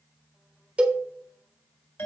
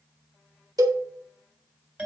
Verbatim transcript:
(no speech)